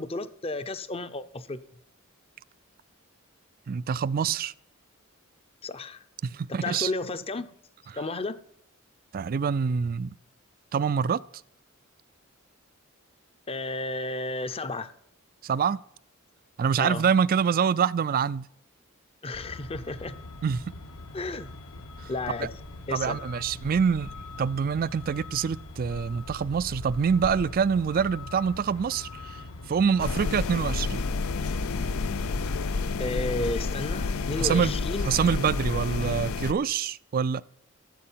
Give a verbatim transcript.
بطولات كاس امم افريقيا. منتخب مصر. صح. طب تعرف تقول لي هو فاز كام كام واحده؟ تقريبا ثمان مرات. آه... سبعه. سبعه. انا مش عارف، دايما كده بزود واحده من عندي. لا عادي. طب يا عم ماشي. مين طب بما انك انت جبت سيره منتخب مصر، طب مين بقى اللي كان المدرب بتاع منتخب مصر في امم افريقيا اتنين وعشرين؟ ايه استنى، حسام حسام البدري ولا كيروش ولا